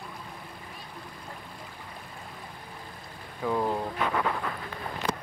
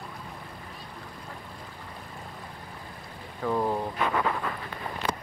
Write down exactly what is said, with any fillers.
तो